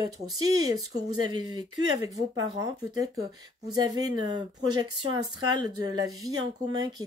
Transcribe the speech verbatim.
Peut-être aussi ce que vous avez vécu avec vos parents. Peut-être que vous avez une projection astrale de la vie en commun qui